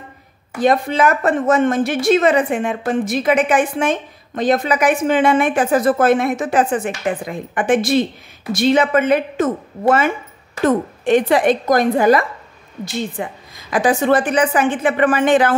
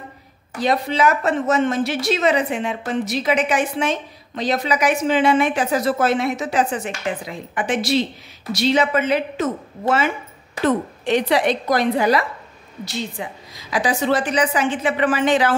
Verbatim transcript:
एफला पण वन म्हणजे जीवरच येणार, पण जी कडे काहीच नाही, मग एफला काहीच मिळणार नाही, त्याचा जो कॉइन आहे तो त्याचाच एकटाच राहील. आता जी जीला पडले टू, वन टू, एचा एक कॉइन झाला जीचा. आता सुरुवातीला सांगितल्याप्रमाणे राऊंड